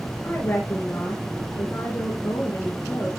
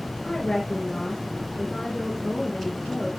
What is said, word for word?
I reckon not, 'cause I don't know of any court